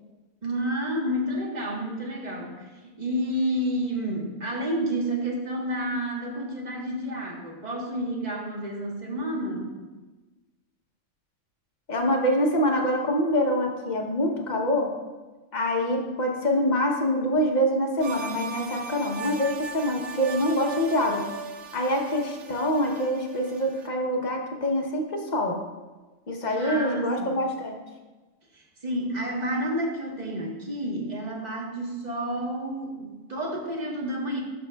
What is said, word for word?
Ah, muito legal, muito legal. E hum, além disso, a questão da, da quantidade de água. Posso irrigar uma vez na semana? É uma vez na semana. Agora, como o verão aqui é muito calor, aí pode ser no máximo duas vezes na semana, mas nessa época não, uma vez por semana, porque eles não gostam de água. Aí a questão é que eles precisam ficar em um lugar que tenha sempre sol. Isso aí eles Ah, gostam sim. bastante. Sim, a varanda que eu tenho aqui, ela bate sol todo o período da manhã.